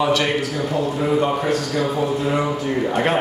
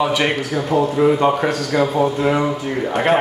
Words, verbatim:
Thought Jake was gonna pull through, thought Chris was gonna pull through. Dude, I got